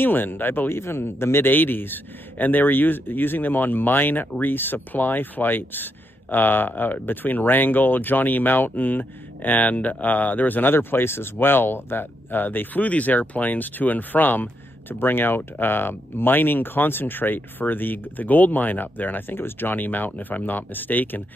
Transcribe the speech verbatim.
England, I believe in the mid eighties, and they were use, using them on mine resupply flights uh, uh, between Wrangell, Johnny Mountain, and uh, there was another place as well that uh, they flew these airplanes to and from to bring out uh, mining concentrate for the, the gold mine up there. And I think it was Johnny Mountain, if I'm not mistaken.